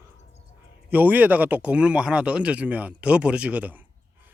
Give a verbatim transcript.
요 위에다가 또 그물망 하나 더 얹어주면 더 벌어지거든.